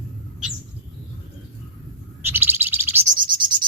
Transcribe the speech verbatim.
(no speech)